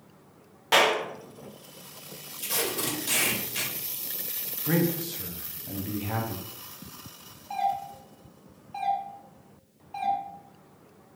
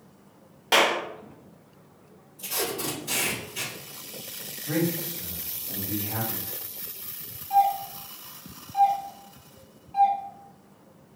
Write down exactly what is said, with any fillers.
Drink, sir, and be happy.